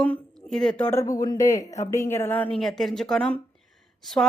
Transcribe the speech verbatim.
இது தொடர்பு உண்டு அப்படிங்கிறதெல்லாம் நீங்கள் தெரிஞ்சுக்கணும்.